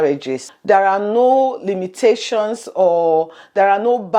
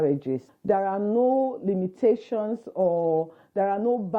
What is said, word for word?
marriages. There are no limitations or there are no